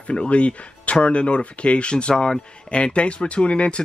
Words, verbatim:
Definitely turn the notifications on. And thanks for tuning in to